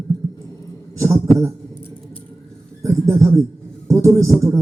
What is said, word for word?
সব খেলা দেখাবে। প্রথমে ছোটটা